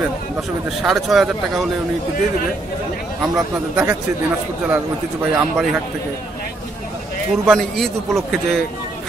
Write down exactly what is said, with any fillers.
দর্শক সাড়ে ছয় হাজার টাকা হলে উনি দিয়ে দেবে। আমরা আপনাদের দেখাচ্ছি দিনাজপুর জেলার ঐতিহ্যবাহী আমবাড়ি হাট থেকে কুরবানি ঈদ উপলক্ষে যে